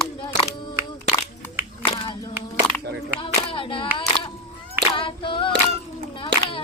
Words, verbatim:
ఉండదు నాలో ఉన్నవాడా నాతో ఉన్నవాడా